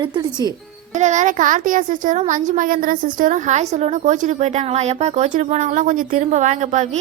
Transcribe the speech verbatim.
எடுத்துடுச்சு. இதில் வேறு கார்த்திகா சிஸ்டரும் மஞ்சு மகேந்திரன் சிஸ்டரும் ஹாய் சொல்லணும்னு கோச்சிட்டு போயிட்டாங்களாம். எப்போ கோச்சிட்டு போனாங்களாம் கொஞ்சம் திரும்ப வாங்கப்பா